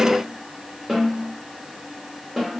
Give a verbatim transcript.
(no speech)